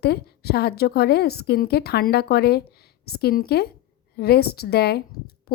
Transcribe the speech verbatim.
করতে সাহায্য করে, স্কিনকে ঠান্ডা করে, স্কিনকে রেস্ট দেয়।